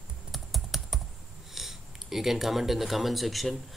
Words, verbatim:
You can comment in the comment section.